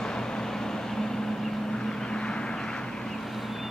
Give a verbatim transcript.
(no speech)